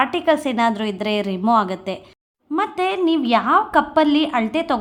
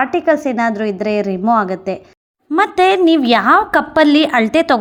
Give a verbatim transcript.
Particles ಏನಾದರೂ ಇದ್ದರೆ remove ಆಗುತ್ತೆ. ಮತ್ತು ನೀವು ಯಾವ ಕಪ್ಪಲ್ಲಿ ಅಳತೆ ತಗೋ